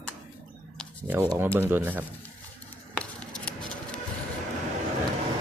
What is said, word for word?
เดี๋ยวออกมาเบิ่งโดนนะครับ